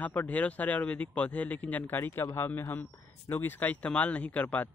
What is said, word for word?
यहाँ पर ढेरों सारे आयुर्वेदिक पौधे हैं, लेकिन जानकारी के अभाव में हम लोग इसका इस्तेमाल नहीं कर पाते।